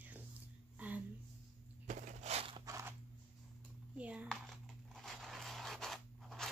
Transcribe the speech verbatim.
Um, yeah.